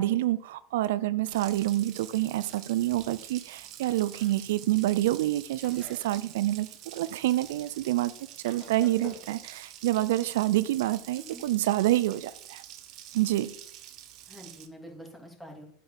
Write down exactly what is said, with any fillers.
साड़ी लूँ, और अगर मैं साड़ी लूँगी तो कहीं ऐसा तो नहीं होगा कि यार लोग कहेंगे कि इतनी बड़ी हो गई है क्या जो अभी से साड़ी पहनने लगी। मतलब कहीं ना कहीं ऐसे दिमाग में चलता ही रहता है। जब अगर शादी की बात आई तो कुछ ज़्यादा ही हो जाता है। जी हाँ जी, मैं बिल्कुल समझ पा रही हूँ।